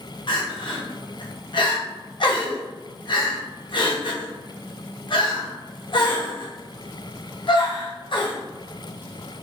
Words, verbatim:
(no speech)